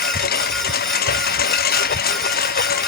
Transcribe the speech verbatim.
(no speech)